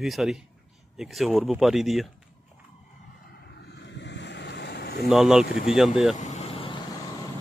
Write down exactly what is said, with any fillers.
भी सारी ये किसी होर व्यापारी दी है, नाल नाल खरीदी जाते हैं।